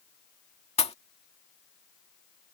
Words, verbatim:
(no speech)